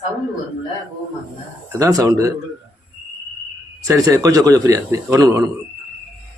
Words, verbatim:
அதான் சவுண்டு. சரி சரி கொஞ்சம் கொஞ்சம் ஃப்ரீயா ஒன்று ஒன்று